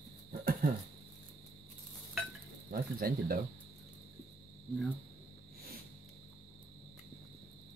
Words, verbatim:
Nice and scented though. Yeah.